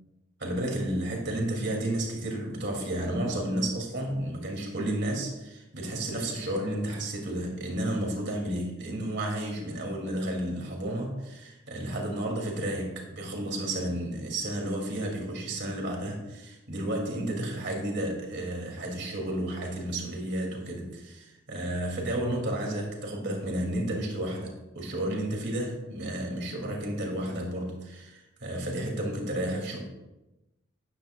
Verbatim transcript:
خلي بالك الحته اللي انت فيها دي ناس كتير بتقع فيها، يعني معظم الناس اصلا ما كانش كل الناس بتحس نفس الشعور اللي انت حسيته ده، ان انا المفروض اعمل ايه، لانه هو عايش من اول ما دخل الحضانه لحد النهارده في تراك، بيخلص مثلا السنه اللي هو فيها بيخش السنه اللي بعدها. دلوقتي انت داخل حاجه جديده، آه، حياه الشغل وحياه المسؤوليات وكده. آه، فدي اول نقطه انا عايزك تاخد بالك منها، ان انت مش لوحدك، والشعور اللي انت فيه ده آه، مش شعورك انت لوحدك برضه. آه، فدي حته ممكن تريحك شويه.